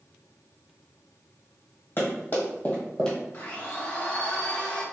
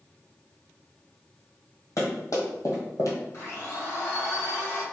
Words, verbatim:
(no speech)